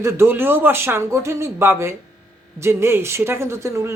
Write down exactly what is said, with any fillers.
কিন্তু দলীয় বা সাংগঠনিকভাবে যে নেই সেটা কিন্তু তিনি